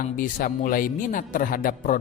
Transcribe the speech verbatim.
bisa mulai minat terhadap produk